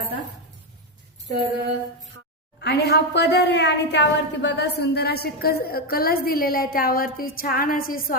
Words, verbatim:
तर आणि हा पदर आहे आणि त्यावरती बघा सुंदर असे कलश दिलेले आहे, त्यावरती छान अशी